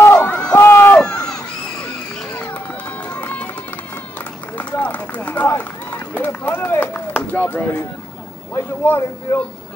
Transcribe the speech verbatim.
Good job, Brody. Place at one, infield.